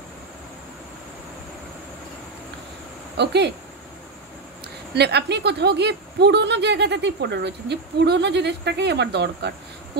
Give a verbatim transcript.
ওকে, আপনি কোথাও গিয়ে পুরোনো জায়গাটাতেই পড়ে রয়েছেন যে পুরোনো জিনিসটাকেই আমার দরকার,